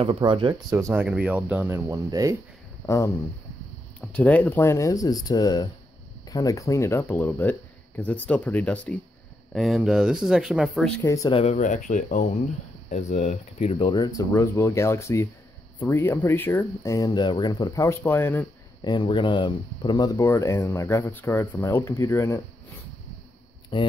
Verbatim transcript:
of a project, so it's not going to be all done in one day. Um, today the plan is is to kind of clean it up a little bit, because it's still pretty dusty. And uh, this is actually my first case that I've ever actually owned as a computer builder. It's a Rosewell Galaxy three, I'm pretty sure, and uh, we're going to put a power supply in it, and we're going to put a motherboard and my graphics card for my old computer in it.